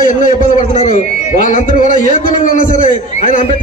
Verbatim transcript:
ఎన్నో ఇబ్బంది పడుతున్నారు. వాళ్ళందరూ కూడా ఏ కులంలో ఉన్నా సరే ఆయన అంబేద్కర్